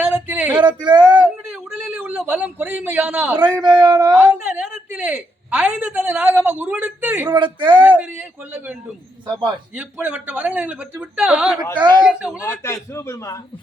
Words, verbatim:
நேரத்திலே நேரத்திலே உன்னுடைய உடலிலே உள்ள பலம் குறைமையானா குறைமையானா அந்த நேரத்திலே ஐந்து தலை நாகமாக உருவெடுத்து உருவெடுத்து எதிரியை கொல்ல வேண்டும். சபாஷ். இப்படிப்பட்ட வரங்களை பெற்று விட்டால் இந்த உலகத்தை